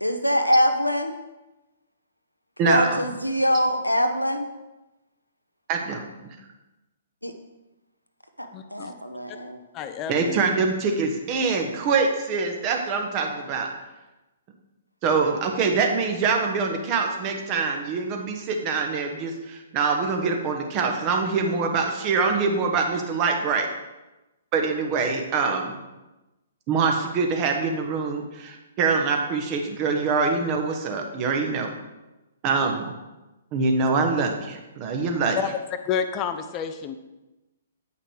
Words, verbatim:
Is that Evelyn? No. Missus Geo Evelyn? I don't know. They turned them tickets in quick, sis. That's what I'm talking about. So, okay, that means y'all gonna be on the couch next time. You ain't gonna be sitting down there. Just, no, we're gonna get up on the couch because I want to hear more about Cher. I want to hear more about Mister Lightbright. But anyway, um, Marsha, good to have you in the room. Carolyn, I appreciate you, girl. You already know what's up. You already know. Um, you know I love you. Love you, love you. That was a good conversation.